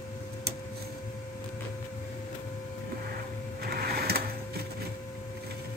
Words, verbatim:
(no speech)